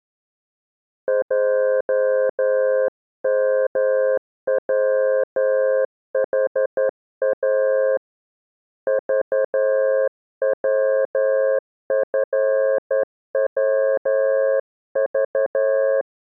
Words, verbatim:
(no speech)